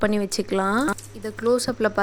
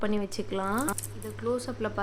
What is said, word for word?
பண்ணி வச்சுக்கலாம். இதை க்ளோஸ் அப்பில்